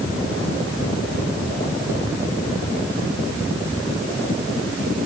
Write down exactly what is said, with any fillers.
(no speech)